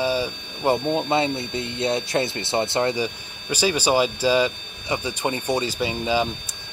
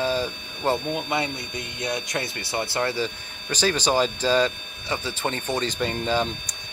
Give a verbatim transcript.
Uh, well, more mainly the uh, transmit side. Sorry, the receiver side uh, of the twenty forty has been um,